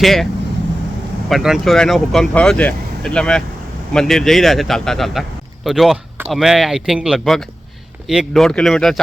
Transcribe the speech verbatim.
છે પણ રણછોડરાયનો હુકમ થયો છે એટલે અમે મંદિર જઈ રહ્યા છે ચાલતા ચાલતા. તો જો અમે આઈ થિંક લગભગ એક દોઢ કિલોમીટર